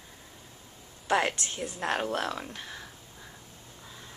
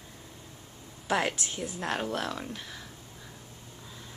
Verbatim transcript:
But he is not alone.